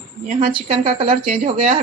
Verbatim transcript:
यहाँ चिकन का colour change हो गया है।